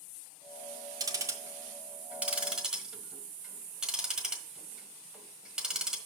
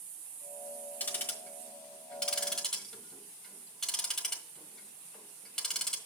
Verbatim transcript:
(no speech)